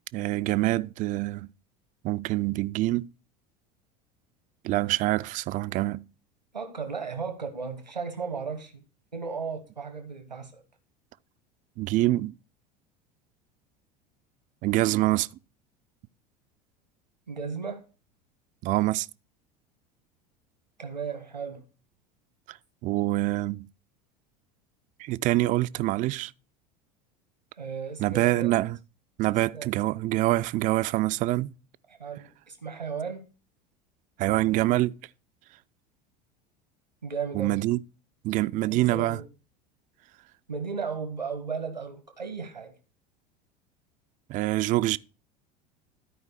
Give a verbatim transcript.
آه، جماد. آه، ممكن بالجيم. لا مش عارف الصراحة جماد. فكر، لا فكر، ما فيش حاجة اسمها معرفش. في نقاط، في حاجات بتتحسب. جيم. جزمة مثلا. جزمة. اه مثلا. تمام، حلو. و ايه تاني قلت معلش؟ آه اسم نبات نبات. ن... نبات نبات. جو... جواف جوافة مثلا. حلو. اسم حيوان. حيوان جمل. جامد أوي. ومدينة. جم... مدينة لسه بقى. بادئ. مدينة أو أو بلد أو أي حاجة. آه جورج.